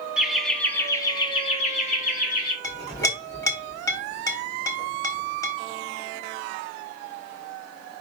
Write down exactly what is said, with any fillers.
(no speech)